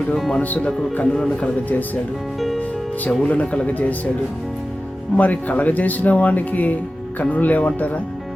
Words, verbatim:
మనుషులకు కన్నులను కలగజేశాడు, చెవులను కలగజేశాడు. మరి కలగజేసిన వానికి కన్నులు లేవంటారా?